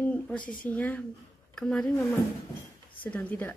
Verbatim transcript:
Posisinya kemarin memang sedang tidak